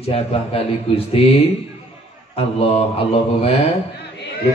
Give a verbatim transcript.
Jabah kali Gusti Allah. Allahumma